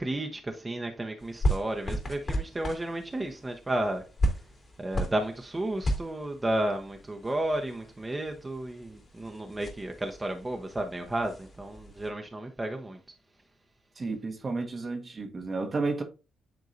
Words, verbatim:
crítica, assim, né? Que tem meio que uma história mesmo. Porque filme de terror geralmente é isso, né? Tipo, ah, é, dá muito susto, dá muito gore, muito medo e no, no, meio que aquela história boba, sabe? Meio rasa. Então, geralmente não me pega muito. Sim, principalmente os antigos, né? Eu também tô